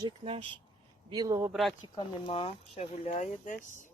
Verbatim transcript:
Наш. Білого братика нема, ще гуляє десь.